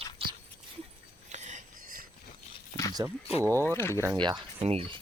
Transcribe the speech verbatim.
Jump over அடிக்கிறாங்கய்யா இன்னைக்கு.